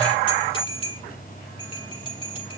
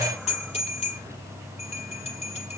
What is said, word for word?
(no speech)